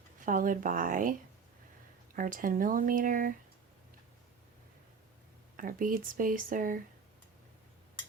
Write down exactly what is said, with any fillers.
followed by our ten millimeter, our bead spacer,